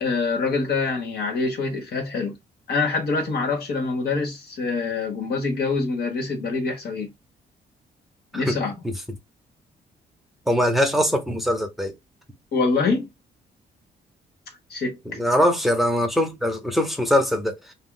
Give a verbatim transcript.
آه، الراجل ده يعني عليه شوية إفيهات حلوة. أنا لحد دلوقتي معرفش لما مدرس آه، جمباز يتجوز مدرسة باليه بيحصل إيه. نفسي أعرف. هو ما قالهاش اصلا في المسلسل ده. والله شيء. ما اعرفش، انا ما شفتش ما شفتش المسلسل ده.